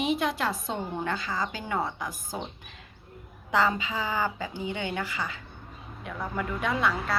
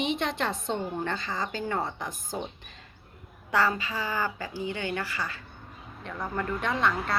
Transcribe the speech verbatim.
นี้จะจัดส่งนะคะเป็นหน่อตัดสดตามภาพแบบนี้เลยนะคะเดี๋ยวเรามาดูด้านหลังกัน